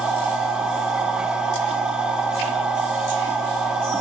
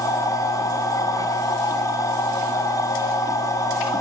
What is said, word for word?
(no speech)